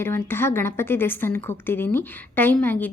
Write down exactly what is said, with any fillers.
ಇರುವಂತಹ ಗಣಪತಿ ದೇವಸ್ಥಾನಕ್ಕೆ ಹೋಗ್ತಿದ್ದೀನಿ. ಟೈಮ್ ಆಗಿದೆ